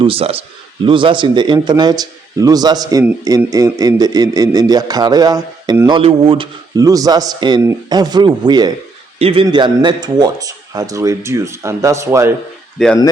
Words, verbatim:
losers. Losers in the internet, losers in in in in the in, in, in their career, in Nollywood, losers in everywhere. Even their net worth had reduced, and that's why their net